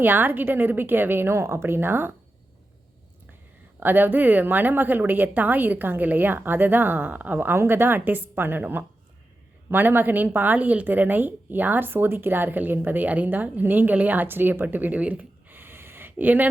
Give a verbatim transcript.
யார்கிட்ட நிரூபிக்க வேணும் அப்படின்னா, அதாவது மணமகளுடைய தாய் இருக்காங்க இல்லையா, அதை தான் அவங்க தான் டெஸ்ட் பண்ணணுமா. மணமகனின் பாலியல் திறனை யார் சோதிக்கிறார்கள் என்பதை அறிந்தால் நீங்களே ஆச்சரியப்பட்டு விடுவீர்கள். என்ன